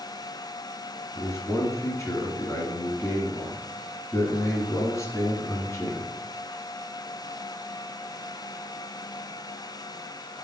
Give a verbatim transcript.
There is one feature of the item you gain upon, so it may well stand unchanged.